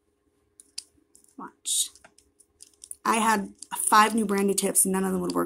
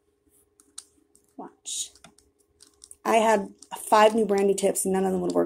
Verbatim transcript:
Watch. I had five new brandy tips and none of them would work.